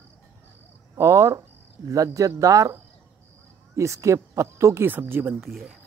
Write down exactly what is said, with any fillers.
और लज्जतदार इसके पत्तों की सब्जी बनती है।